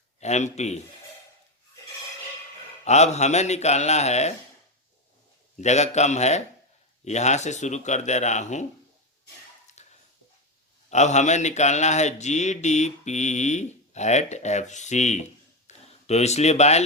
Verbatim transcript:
M P. अब हमें निकालना है, जगह कम है, यहाँ से शुरू कर दे रहा हूँ। अब हमें निकालना है G D P eight F C, तो इसलिए बाय